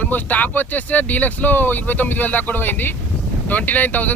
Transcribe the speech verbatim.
Almost top వచ్చేస్తే deluxe లో ఇరవై తొమ్మిది వేల దాకా కూడా పోయింది. Twenty nine thousand